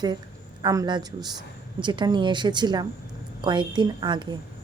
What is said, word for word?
আমলা juice, যেটা নিয়ে এসেছিলাম কয়েকদিন আগে।